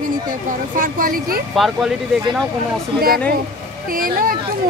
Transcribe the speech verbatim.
নিতে পারো। Fur quality fur quality দেখে নাও, কোনো অসুবিধা নেই। তেলও একটু